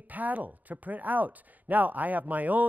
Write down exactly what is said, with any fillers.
paddle to print out. Now, I have my own